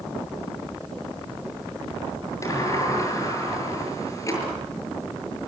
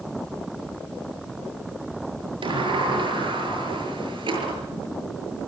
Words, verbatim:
(no speech)